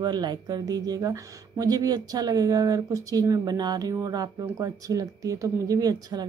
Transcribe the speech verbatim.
बार like कर दीजिएगा। मुझे भी अच्छा लगेगा अगर कुछ चीज़ मैं बना रही हूँ और आप लोगों को अच्छी लगती है तो मुझे भी अच्छा लगेगा।